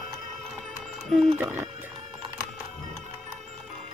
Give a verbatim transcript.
うん、どうなった？